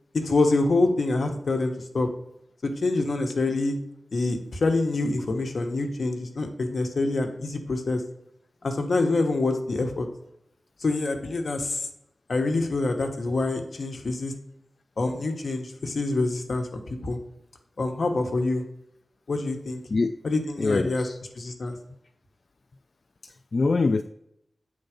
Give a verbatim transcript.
It was a whole thing. I had to tell them to stop. So change is not necessarily a especially new information, new change. It's not like necessarily an easy process, and sometimes it's not even worth the effort. So yeah, I believe that's. I really feel that that is why change faces, um, new change faces resistance from people. Um, how about for you? What do you think? Ye- How do you think new ideas Yes. face resistance? You know when you were